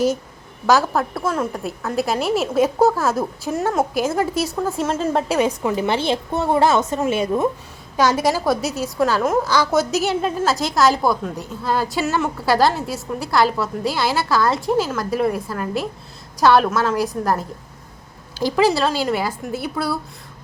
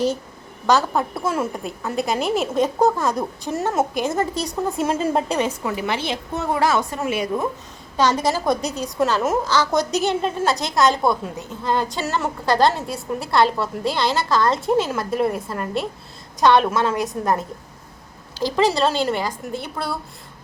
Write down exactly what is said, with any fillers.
బాగా పట్టుకొని ఉంటుంది. అందుకని నేను ఎక్కువ కాదు, చిన్న మొక్క, ఎందుకంటే తీసుకున్న సిమెంట్ని బట్టే వేసుకోండి, మరీ ఎక్కువ కూడా అవసరం లేదు. అందుకని కొద్ది తీసుకున్నాను. ఆ కొద్దిగా ఏంటంటే నా చేయి కాలిపోతుంది, చిన్న ముక్క కదా నేను తీసుకుంది, కాలిపోతుంది. అయినా కాల్చి నేను మధ్యలో వేసానండి, చాలు మనం వేసిన దానికి. ఇప్పుడు ఇందులో నేను వేస్తుంది ఇప్పుడు